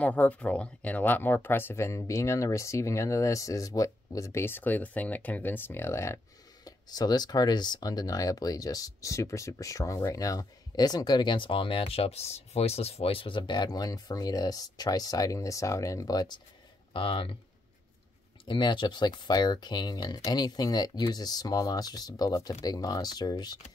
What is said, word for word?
more hurtful and a lot more oppressive, and being on the receiving end of this is what was basically the thing that convinced me of that. So this card is undeniably just super, super strong right now. It isn't good against all matchups. Voiceless Voice was a bad one for me to try siding this out in, but um, in matchups like Fire King and anything that uses small monsters to build up to big monsters,